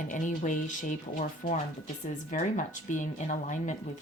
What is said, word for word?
in any way, shape, or form, but this is very much being in alignment with